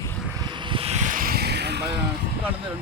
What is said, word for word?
சுற்றுலாலேருந்து